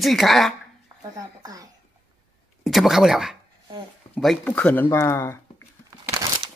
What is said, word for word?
自己开啊？不开不开。你这不开不了啊？嗯。喂，不可能吧？